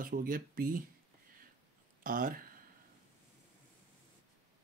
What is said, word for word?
हो गया P R